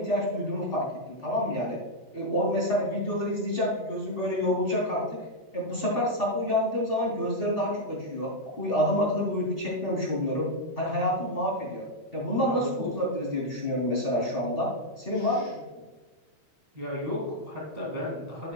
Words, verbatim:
ihtiyaç duyduğumu fark ettim, tamam mı yani? E, o mesela videoları izleyeceğim, gözüm böyle yorulacak artık. E, bu sefer sabah uyandığım zaman gözlerim daha çok acıyor. Uy, adam akıllı bir uyku çekmemiş oluyorum. Hani hayatımı mahvediyor. Ya bundan nasıl kurtulabiliriz diye düşünüyorum mesela şu anda. Senin var mı? Ya yok, hatta ben daha